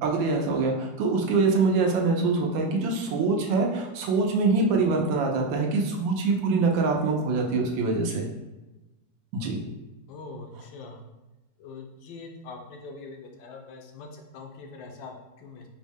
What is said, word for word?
अगर ये ऐसा हो गया, तो उसकी वजह से मुझे ऐसा महसूस होता है कि जो सोच है, सोच में ही परिवर्तन आ जाता है कि सोच ही पूरी नकारात्मक हो जाती है उसकी वजह से। जी। ओह! अच्छा। तो ये आपने जो अभी-अभी बताया मैं समझ सकता हूँ कि फिर ऐसा आपको क्यों महसूस